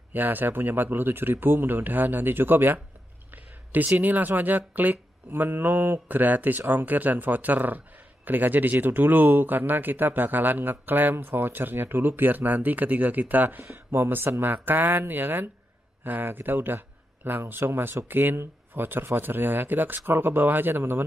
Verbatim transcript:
Ya, saya punya empat puluh tujuh ribu, mudah-mudahan nanti cukup ya. Di sini langsung aja klik menu gratis ongkir dan voucher. Klik aja di situ dulu karena kita bakalan ngeklaim vouchernya dulu biar nanti ketika kita mau mesen makan ya kan, nah kita udah langsung masukin voucher-vouchernya ya. Kita scroll ke bawah aja teman-teman.